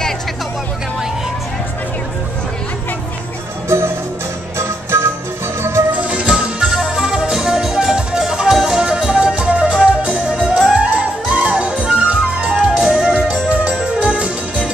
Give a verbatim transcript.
Yeah, check out what we're gonna want to eat.